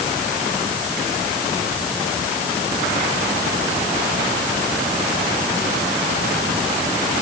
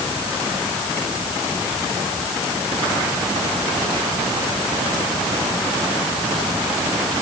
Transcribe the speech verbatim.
(no speech)